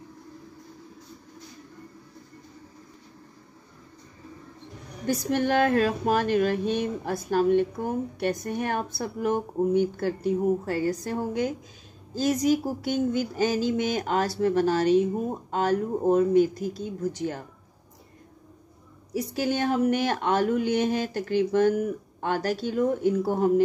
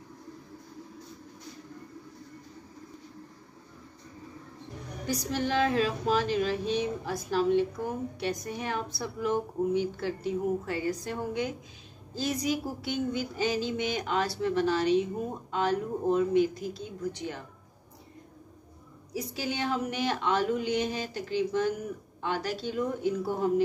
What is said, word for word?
बिस्मिल्लाहिर्रहमानिर्रहीम। अस्सलाम वालेकुम। कैसे हैं आप सब लोग? उम्मीद करती हूँ खैरियत से होंगे। इजी कुकिंग विद एनी में आज मैं बना रही हूँ आलू और मेथी की भुजिया। इसके लिए हमने आलू लिए हैं तकरीबन आधा किलो। इनको हमने